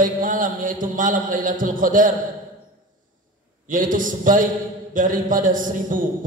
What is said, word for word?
baik malam, yaitu malam Lailatul Qadar, yaitu sebaik daripada seribu